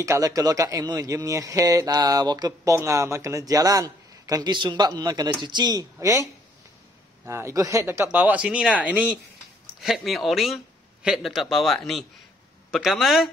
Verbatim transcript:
Kalau keluarkan ilmu, dia punya head, uh, walker pong, uh, memang kena jalan. Kaki sumbat memang kena cuci. Okay? Ha, ikut head dekat bawah sini lah. Ini head punya o-ring. Head dekat bawah ni. Pertama,